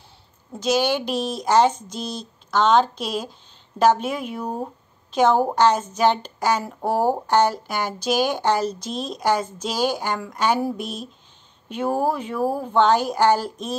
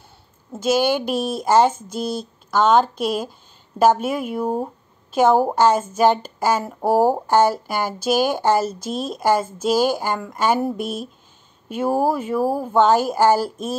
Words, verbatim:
J D S G are के W you Q S Z N O L J L G S J M N B you you Y L E